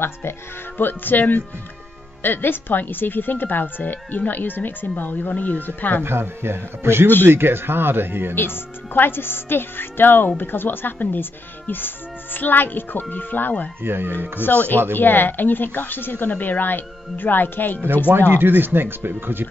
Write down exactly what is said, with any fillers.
last bit. But um, at this point, you see, if you think about it, you've not used a mixing bowl, you've only used a pan. A pan, yeah. Presumably it gets harder here now. It's quite a stiff dough, because what's happened is you slightly cook your flour. Yeah, yeah, yeah, because so it's slightly it, yeah, warm. And you think, gosh, this is going to be a right dry cake, but now, it's why not. do you do this next bit? Because you